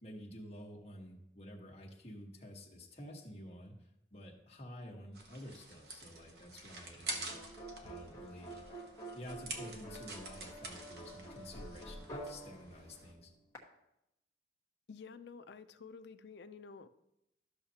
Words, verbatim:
maybe you do low on whatever I Q test is testing you on, but high on other stuff. So like that's why I don't really, you have to take into a lot of factors and consideration to standardize things. Yeah, no, I totally agree. And you know,